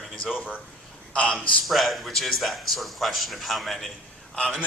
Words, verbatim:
is over, um, spread, which is that sort of question of how many. Um, and